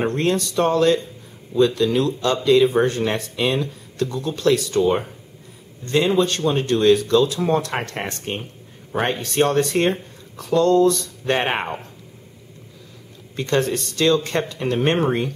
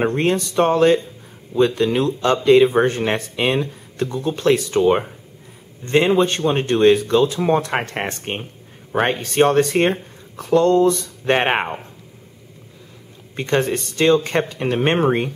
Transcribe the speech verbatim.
to reinstall it with the new updated version that's in the Google Play Store. Then what you want to do is go to multitasking, right? You see all this here? Close that out because it's still kept in the memory